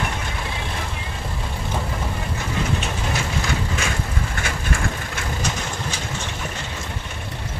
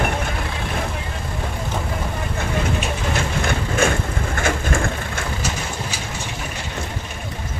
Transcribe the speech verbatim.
(no speech)